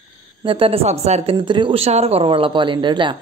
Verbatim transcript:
ഇന്നത്തെ എൻ്റെ സംസാരത്തിന് ഇത്തിരി ഉഷാറ് കുറവുള്ള പോലെ ഉണ്ട് അല്ലേ?